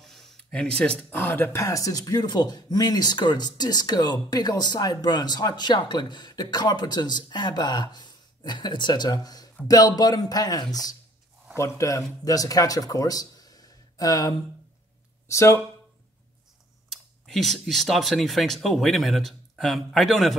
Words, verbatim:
And he says, ah, oh, the past is beautiful. Mini skirts, disco, big old sideburns, hot chocolate, the Carpenters, ABBA, et cetera. Bell-bottom pants. But um, there's a catch, of course. Um, so he, he stops and he thinks, oh, wait a minute. Um, I don't have